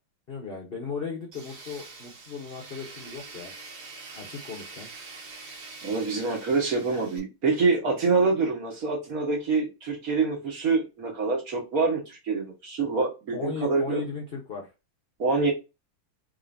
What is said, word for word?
Bilmiyorum yani. Benim oraya gidip de mutlu, mutsuz olan arkadaşım yok ya. Açık konuşacağım. Ama bizim arkadaş yapamadı. Peki Atina'da durum nasıl? Atina'daki Türkiye'li nüfusu ne kadar? Çok var mı Türkiye'li nüfusu? Va- Bildiğim kadarıyla on yedi bin Türk var. on yedi